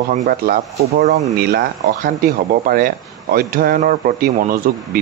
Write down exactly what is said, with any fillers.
সংবাদ লাভ শুভ ৰং নীলা অশান্তি হ'ব পাৰে অধ্যয়নৰ প্ৰতি মনোযোগ